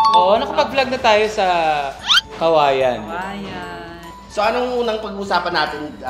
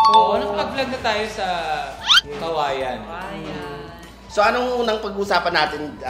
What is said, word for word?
Oo, oh, nakapag-vlog na tayo sa Kawayan. Kawayan. So anong unang pag-usapan natin